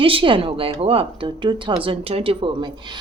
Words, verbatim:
Musician हो गए हो आप तो टू थाउजेंड ट्वेंटी फोर में।